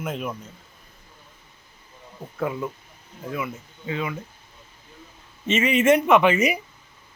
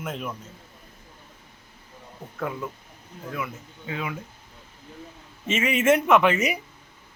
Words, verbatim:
ఉన్నాయి చూడండి, కుక్కర్లు ఇదిగోండి ఇదిగోండి. ఇవి ఇదేంటి పాప ఇవి